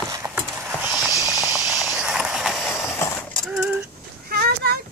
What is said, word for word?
How about